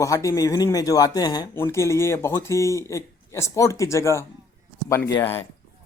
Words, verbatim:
गुवाहाटी में इवनिंग में जो आते हैं उनके लिए बहुत ही एक स्पॉट की जगह बन गया है।